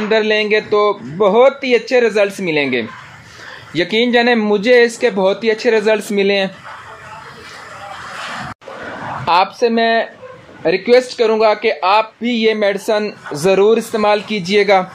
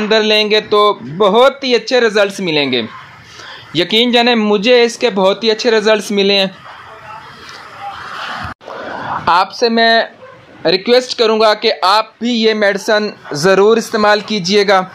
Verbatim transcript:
अंदर लेंगे तो बहुत ही अच्छे रिज़ल्ट्स मिलेंगे। यकीन जाने मुझे इसके बहुत ही अच्छे रिज़ल्ट्स मिले हैं। आपसे मैं रिक्वेस्ट करूंगा कि आप भी ये मेडिसिन ज़रूर इस्तेमाल कीजिएगा।